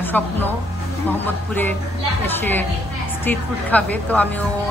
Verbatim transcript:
স্বপ্ন মোহাম্মদপুরে এসে স্ট্রিট ফুড খাবে, তো আমিও